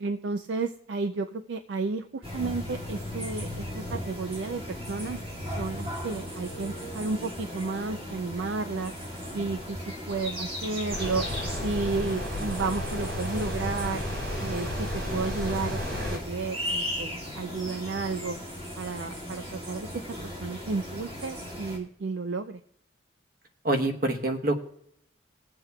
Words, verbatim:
Entonces, ahí yo creo que ahí justamente ese esa categoría de personas son las que hay que empujar un poquito más, y animarlas, y tú sí puedes hacerlo, y vamos que lo puedes lograr, eh, si te puedo ayudar o si quieres este, ayuda en algo para, para tratar de que esa persona se impulse y, y lo logre. Oye, por ejemplo,